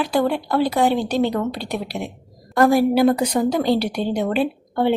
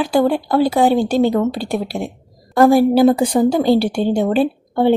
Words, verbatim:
பார்த்தவுடன் அவளுக்கு அரவிந்தை மிகவும் பிடித்துவிட்டது. அவன் நமக்கு சொந்தம் என்று தெரிந்தவுடன் அவளுக்கு